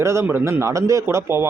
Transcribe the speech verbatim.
விரதம் இருந்து நடந்தே கூட போவாங்க.